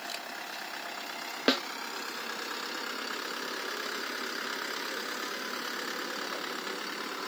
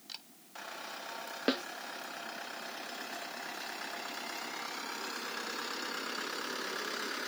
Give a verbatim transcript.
(no speech)